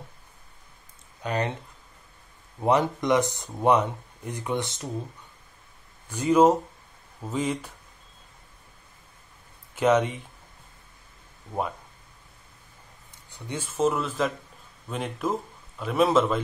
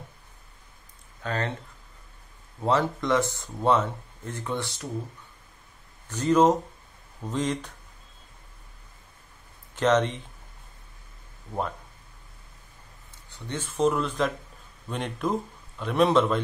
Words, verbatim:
and one plus one is equals to zero with carry one. So these four rules that we need to remember while